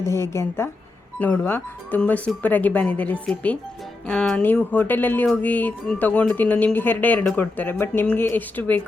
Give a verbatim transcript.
ಅದು ಹೇಗೆ ಅಂತ ನೋಡುವ. ತುಂಬ ಸೂಪರಾಗಿ ಬಂದಿದೆ ರೆಸಿಪಿ. ನೀವು ಹೋಟೆಲಲ್ಲಿ ಹೋಗಿ ತೊಗೊಂಡು ತಿನ್ನೋದು ನಿಮಗೆ ಎರಡೇ ಎರಡು ಕೊಡ್ತಾರೆ, ಬಟ್ ನಿಮಗೆ ಎಷ್ಟು ಬೇಕು